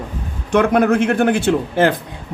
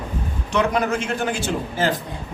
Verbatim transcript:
torque মানে রৈখিকের জন্য কি ছিল এফ